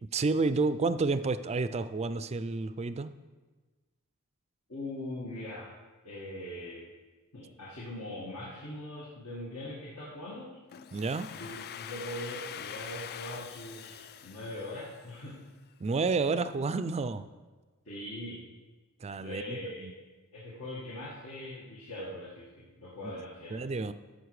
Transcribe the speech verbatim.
Sí, pues, ¿y tú cuánto tiempo est- has estado jugando así el jueguito? Uh, mira, eh, así como máximos de mundiales que está jugando, ¿Ya? yo, yo podría considerar haber jugado sus nueve horas. ¿Nueve horas jugando? Sí, Caleta, eh, es el juego en que más he viciado, por así decir. Lo he jugado ¿en demasiado. serio?